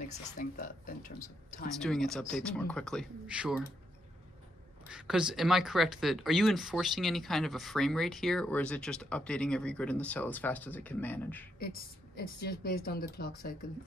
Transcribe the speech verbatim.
Makes us think that in terms of time. It's doing its updates mm-hmm. more quickly. Sure. Because am I correct that, are you enforcing any kind of a frame rate here, or is it just updating every grid in the cell as fast as it can manage? It's it's just based on the clock cycle.